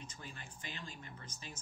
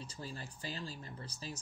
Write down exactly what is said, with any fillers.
between like family members, things